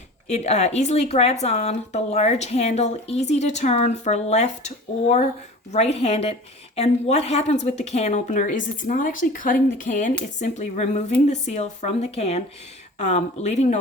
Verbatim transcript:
It uh, easily grabs on the large handle, easy to turn for left or right-handed. And what happens with the can opener is it's not actually cutting the can, it's simply removing the seal from the can, um, leaving no